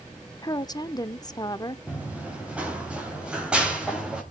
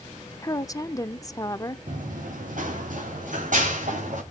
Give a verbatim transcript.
Her attendance, however